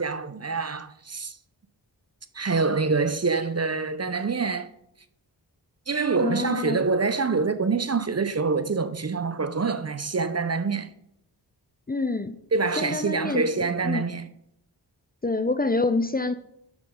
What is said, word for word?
饺子呀，还有那个西安的担担面。因为我们上学的，我在上学，我在国内上学的时候，我记得我们学校门口总有卖西安担担面，嗯，对吧？陕西凉皮、西安担担面。对，我感觉我们西安